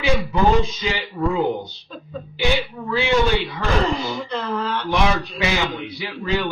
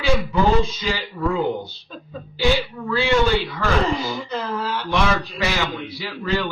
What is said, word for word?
fucking bullshit rules. It really hurts large families. It really